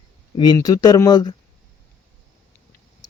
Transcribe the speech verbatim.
विंचू तर मग